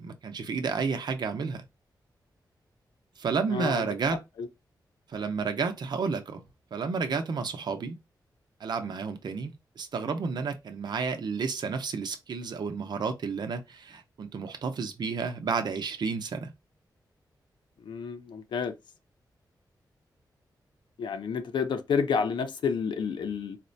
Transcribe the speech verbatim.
ما كانش في إيدي أي حاجة أعملها. فلمّا آه، لأ رجعت حلو. فلمّا رجعت هاقول لك أهو، فلمّا رجعت مع صحابي ألعب معاهم تاني، استغربوا إن أنا كان معايا لسه نفس الskills أو المهارات اللي أنا كنت محتفظ بيها بعد عشرين سنة. إمم، ممتاز. يعني إن أنت تقدر ترجع لنفس ال ال ال